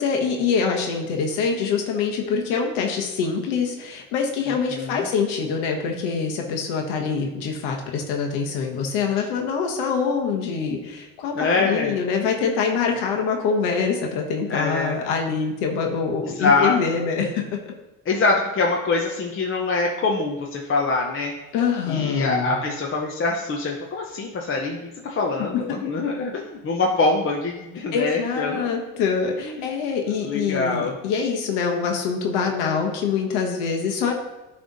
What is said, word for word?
É, e e eu achei interessante justamente porque é um teste simples, mas que realmente faz Uhum. sentido, né, porque se a pessoa tá ali, de fato, prestando atenção em você, ela vai falar: "Nossa, aonde? Qual passarinho?", É. né, vai tentar embarcar numa conversa pra tentar, É. ali, ter uma o o Exato. entender, né. Exato, porque é uma coisa, assim, que não é comum você falar, né, e a a Aham. pessoa talvez se assuste, ela fala: "Como assim passarinho? O que que você tá falando? Uma pomba, que que", né, então Exato. É, e e Legal. e é isso, né, um assunto banal que muitas vezes só